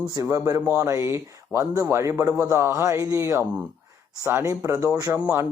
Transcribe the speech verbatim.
சிவபெருமானை வந்து வழிபடுவதாக ஐதீகம். சனி பிரதோஷம்